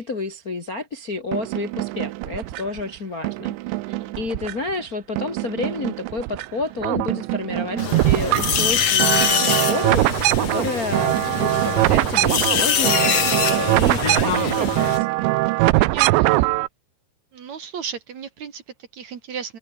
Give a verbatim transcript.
Учитывай свои записи о своих успехах. Это тоже очень важно. И ты знаешь, вот потом со временем такой подход, он будет формировать в тебе устойчивую работу, которая будет помогать тебе серьезно и правильно. Понятно. Ну, слушай, ты мне, в принципе, таких интересных